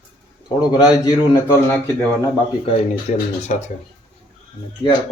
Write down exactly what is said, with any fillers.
થોડુંક રાઈ જીરું ને તલ નાખી દેવાના, બાકી કાંઈ નહીં તેલની સાથે. અને ત્યાર